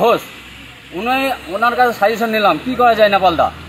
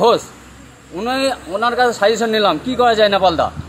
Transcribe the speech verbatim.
ঘোষ উনি ওনার কাছে সাজেশন নিলাম কি করা যায় নেপালদা।